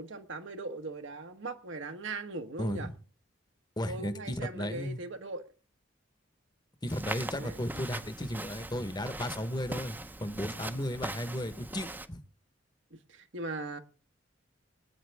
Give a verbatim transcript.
bốn trăm tám mươi độ rồi, đá móc hay đá ngang ngủ đúng không nhỉ? Ui, cái kỹ thuật đấy, thế vận hội kỹ thuật đấy chắc là tôi chưa đạt đến chương trình đấy, tôi chỉ đá được ba sáu mươi thôi, còn bốn tám mươi, bảy hai mươi tôi chịu. Nhưng mà